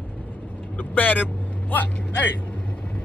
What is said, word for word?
The better. What? Hey.